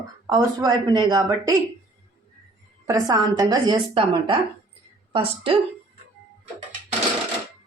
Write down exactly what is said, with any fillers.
House వైఫ్నే కాబట్టి ప్రశాంతంగా చేస్తామట. First